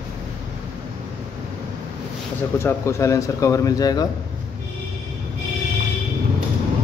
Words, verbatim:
ऐसा कुछ आपको साइलेंसर कवर मिल जाएगा।